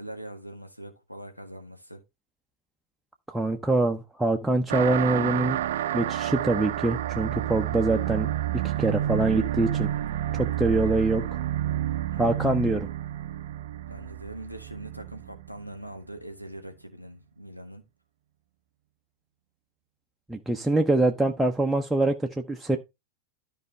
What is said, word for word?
neler yazdırması ve kupalar kazanması. Kanka Hakan Çalhanoğlu'nun geçişi tabii ki. Çünkü Pogba zaten iki kere falan gittiği için çok da bir olayı yok. Hakan diyorum. Bence de. Bir de şimdi takım kaptanlığını aldı ezeli rakibinin, Milan'ın. Kesinlikle zaten performans olarak da çok üst seviye